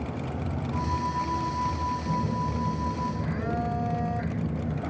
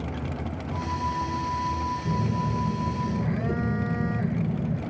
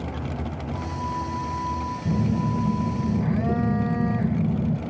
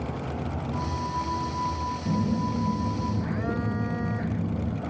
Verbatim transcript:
(no speech)